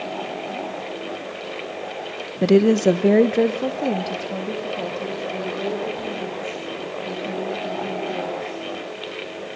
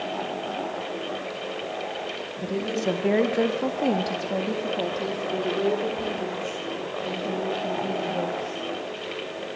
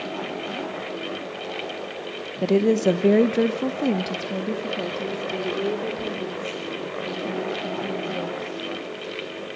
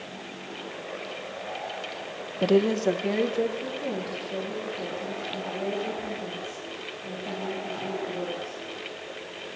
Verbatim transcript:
But it is a very dreadful thing to throw difficulties into great opinions and to make nothing of works.